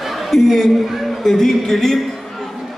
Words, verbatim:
Y Edith Kelim